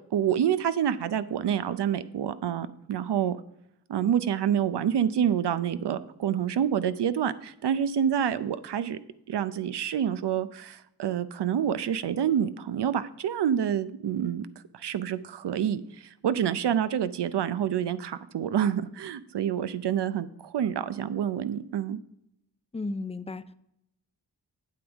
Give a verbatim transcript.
我因为他现在还在国内啊，我在美国，嗯，然后嗯，目前还没有完全进入到那个共同生活的阶段，但是现在我开始让自己适应说，呃，可能我是谁的女朋友吧，这样的，嗯，可是不是可以？我只能适应到这个阶段，然后我就有点卡住了，所以我是真的很困扰，想问问你，嗯。嗯，明白。